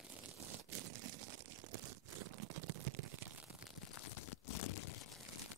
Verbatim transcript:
(no speech)